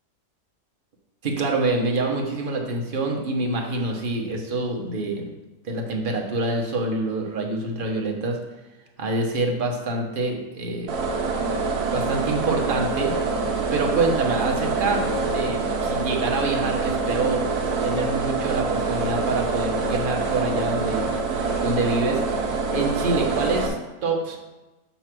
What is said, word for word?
Sí, claro, me, me llama muchísimo la atención y me imagino, sí, esto de, de la temperatura del sol y los rayos ultravioletas ha de ser bastante, eh, bastante importante. Pero cuéntame, acerca de si llegara a viajar, que espero tener mucho la oportunidad para poder viajar por allá donde, donde vives, en Chile, ¿cuáles tops